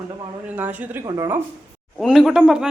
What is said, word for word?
മാണൂന് ആശുപത്രി കൊണ്ടുപോകണം. ഉണ്ണിക്കുട്ടൻ പറഞ്ഞ